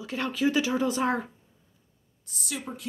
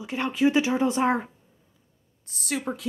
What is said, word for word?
Look at how cute the turtles are. Super cute.